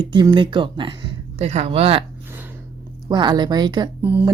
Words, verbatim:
ไอติมในกล่องอะแต่ถามว่าว่าอะไรไหมก็มัน